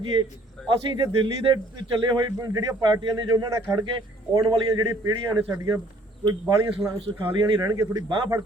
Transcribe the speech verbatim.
ਅਸੀਂ ਜੇ ਦਿੱਲੀ ਦੇ ਚੱਲੇ ਹੋਏ ਜਿਹੜੀਆਂ ਪਾਰਟੀਆਂ ਨੇ ਜੋ ਉਹਨਾਂ ਨਾਲ ਖੜ ਕੇ ਆਉਣ ਵਾਲੀਆਂ ਜਿਹੜੀਆਂ ਪੀੜ੍ਹੀਆਂ ਨੇ ਸਾਡੀਆਂ ਕੋਈ ਬਾਹਲੀਆਂ ਸਿਖਾਲੀਆਂ ਨਹੀਂ ਰਹਿਣਗੇ, ਥੋੜੀ ਬਾਂਹ ਫੜ